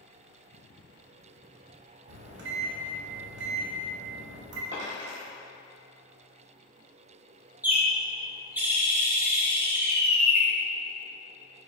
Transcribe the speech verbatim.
(no speech)